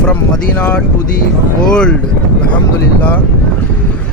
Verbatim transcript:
from Medina to the world. Alhamdulillah.